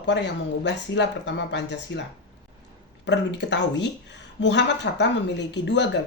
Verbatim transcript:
yang mengubah sila pertama Pancasila. Perlu diketahui, Muhammad Hatta memiliki dua gagasan